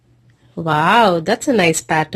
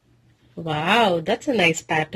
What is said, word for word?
Wow, that's a nice pattern.